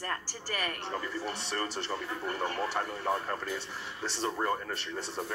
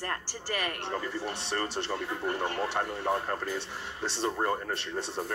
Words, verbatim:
That today. There's going to be people in suits. There's going to be people, you know, multi-million dollar companies. This is a real industry. This is a very